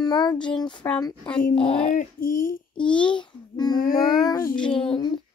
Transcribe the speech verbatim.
emerging from an egg. E. Emerging